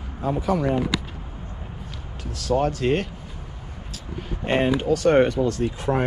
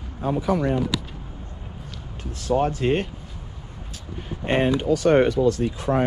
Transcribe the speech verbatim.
Um, we'll come around to the sides here, and also as well as the chrome